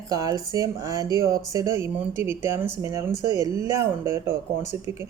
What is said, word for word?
Calcium, anti oxidant, immunity, vitamins, minerals എല്ലാം ഉണ്ട് കേട്ടോ. കോൺസ്റ്റിപ്പേ